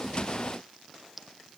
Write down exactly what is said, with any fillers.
(no speech)